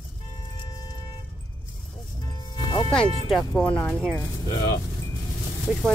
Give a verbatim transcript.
All kinds of stuff going on here. Yeah. Which one?